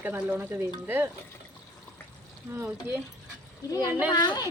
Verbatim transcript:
ഒക്കെ നല്ലോണമൊക്കെ വരുന്നുണ്ട് നോക്കിയേ ഈ എണ്ണ